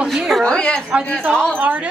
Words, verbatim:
Here, oh, yes. Are these all artists?